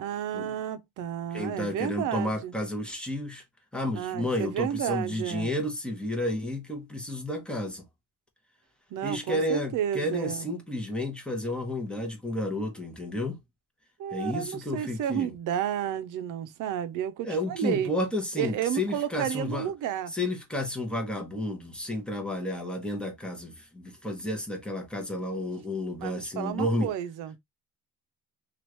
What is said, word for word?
Ah, tá. Quem É tá querendo tomar verdade. casa é os tios. Ah, mas, Ah, isso mãe, é eu tô precisando de verdade, é. dinheiro, se vira aí que eu preciso da casa. Não, Eles com querem, certeza, querem é. simplesmente fazer uma ruindade com o garoto, entendeu? É Eu não isso que eu sei se é fiquei. ruindade, não, sabe? É o que eu te É, o que falei. importa, Eu, assim, que eu se me ele ficasse colocaria um, no va- lugar. se ele ficasse um vagabundo sem trabalhar lá dentro da casa, f- fizesse daquela casa lá um, um Mas lugar vou te assim, falar um uma dorme. coisa.